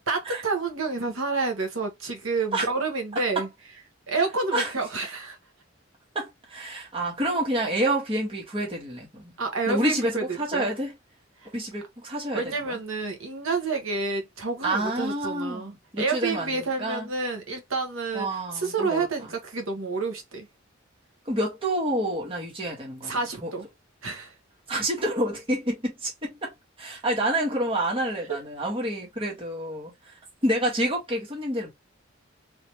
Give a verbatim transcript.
따뜻한 환경에서 살아야 돼서 지금 여름인데 에어컨을 못 켜. 아 그러면 그냥 에어비앤비 구해드릴래. 그럼. 아 에어비앤비 우리 집에서 꼭 사줘야 돼? 우리 집에 꼭 사줘야 돼. 왜냐면은 인간 세계에 적응을 아 못하셨잖아. 에어비앤비에 살면은 일단은 와, 스스로 해야 되니까 그게 너무 어려우시대. 그럼 몇 도나 유지해야 되는 거야? 사십 도. 뭐, 사십 도를 어떻게 유지? 아니 나는 그러면 안 할래. 나는 아무리 그래도 내가 즐겁게 손님들